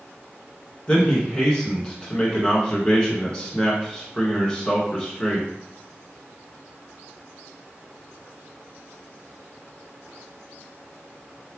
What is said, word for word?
Then he hastened to make an observation that snapped Springer's self-restraint.